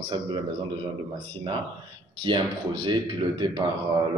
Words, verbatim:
responsable de la maison des jeunes de Massina, qui est un projet piloté par euh,